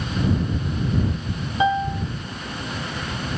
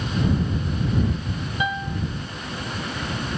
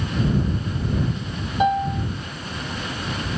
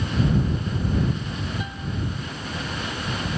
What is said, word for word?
(no speech)